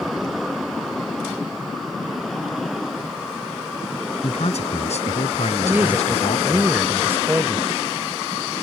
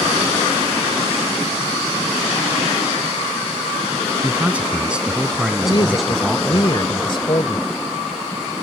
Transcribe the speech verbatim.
In consequence, the whole party is forced to walk anywhere but the cold.